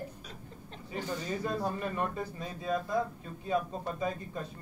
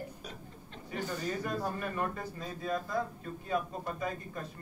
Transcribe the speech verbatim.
reason हमने notice नहीं दिया था क्योंकि आपको पता है कि कश्मीर